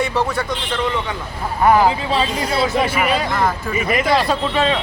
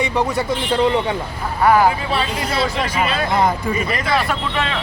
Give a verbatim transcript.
बघू शकता तुम्ही सर्व लोकांना. हा, हा. हे जर असं कुठं